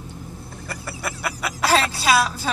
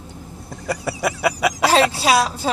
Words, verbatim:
I can't